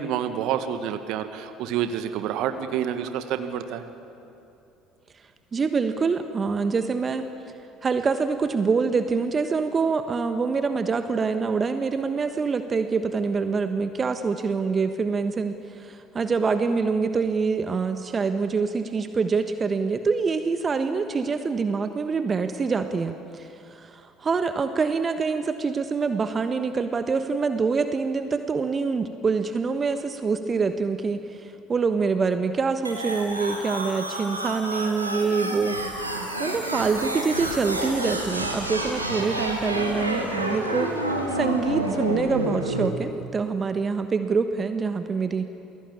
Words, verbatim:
दिमाग में बहुत सोचने लगते हैं और उसी वजह से घबराहट भी कहीं न कहीं उसका स्तर भी बढ़ता है। जी, बिल्कुल अ, जैसे मैं हल्का-सा भी कुछ बोल देती हूँ, जैसे उनको अ, वो मेरा मज़ाक उड़ाए ना उड़ाए, मेरे मन में ऐसे वो लगता है कि पता नहीं बर भर में क्या सोच रहे होंगे। फिर मैं इनसे अ, जब आगे मिलूँगी तो ये अ, शायद मुझे उसी चीज़ पे जज करेंगे। तो यही सारी ना चीज़ें ऐसे दिमाग में मेरे बैठ सी जाती हैं। और अ, कहीं न कहीं इन सब चीज़ों से मैं बाहर नहीं निकल पाती और फिर मैं दो या तीन दिन तक तो उन्हीं उलझ उलझनों में ऐसे सोचती रहती हूँ कि वो लोग मेरे बारे में क्या सोच रहे होंगे, क्या मैं अच्छी इंसान नहीं हूँ, ये वो। मतलब फालतू की चीज़ें चलती ही रहती हैं। अब जैसे मैं थोड़े टाइम पहले मैंने मेरे को संगीत सुनने का बहुत शौक है, तो हमारे यहाँ पे ग्रुप है जहाँ पे मेरी